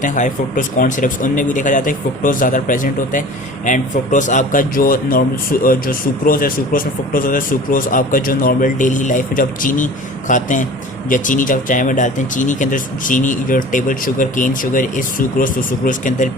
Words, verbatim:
High fructose corn syrups, उनमें भी देखा जाता है फ्रुक्टोज ज़्यादा प्रेजेंट होता है। एंड फ्रुक्टोज आपका जो नॉर्मल जो सुक्रोज है, सुक्रोज में फ्रुक्टोज होता है। सुक्रोज आपका जो नॉर्मल डेली लाइफ में जब चीनी खाते हैं या चीनी जब चाय में डालते हैं, चीनी के अंदर चीनी जो टेबल शुगर, केन शुगर इस सुक्रोज, तो सुक्रोज के अंदर